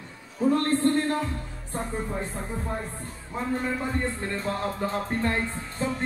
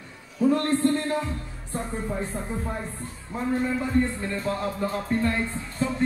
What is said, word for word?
Who don't listen enough? Sacrifice, sacrifice. Man, remember this, me never have no happy nights. Something